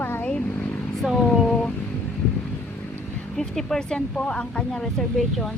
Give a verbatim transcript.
So fifty percent po ang kanya reservation.